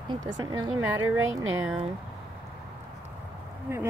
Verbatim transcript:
It doesn't really matter right now.